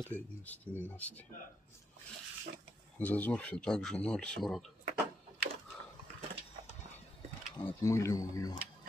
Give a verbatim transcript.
девяносто. Зазор все так же ноль сорок. Отмыли у него